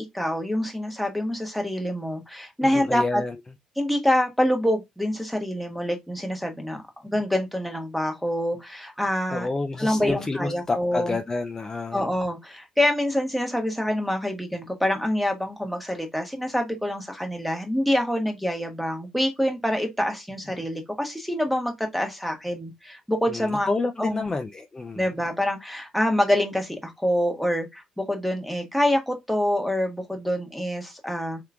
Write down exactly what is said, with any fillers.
ikaw yung sinasabi mo sa sarili mo na Mm, dapat ayan. hindi ka palubog din sa sarili mo like yung sinasabi na hanggang gan'to na lang ba ako, ah, Oo, ito lang masus ba yung yung feel mo kaya stuck ka ko? gano'n, oo. Oo, kaya minsan sinasabi sa'kin ng mga kaibigan ko parang ang yabang ko magsalita sinasabi ko lang sa kanila hindi ako nagyayabang, way ko yun para itaas yung sarili ko kasi sino bang magtataas sa'kin bukod sa Hmm, mga ikaw lang din totoong naman, eh, 'di mm. ba parang, ah, magaling kasi ako or bukod dun, eh, kaya ko 'to or bukod dun is, ah